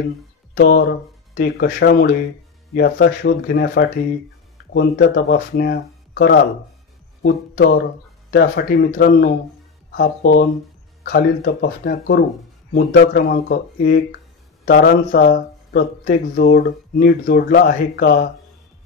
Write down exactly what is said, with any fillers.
तर ते कशामुळे याचा शोध घेण्यासाठी कोणत्या तपासण्या कराल? उत्तर, त्यासाठी मित्रांनो आपण खालील तपासण्या करू. मुद्दा क्रमांक एक, तारांचा प्रत्येक जोड नीट जोडला आहे का?